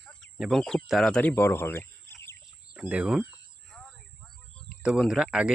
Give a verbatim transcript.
এবং খুব তাড়াতাড়ি বড় হবে। দেখুন তো বন্ধুরা, আগে